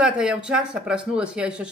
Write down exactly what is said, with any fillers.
Когда-то я в час, а проснулась я еще